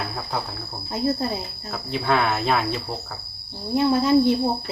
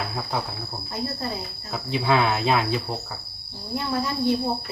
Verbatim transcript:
ครับเท่ากันครับผมอายุเท่าไหร่ครับยี่สิบห้าย่างยี่สิบหกครับย่างมาท่านยี่สิบหก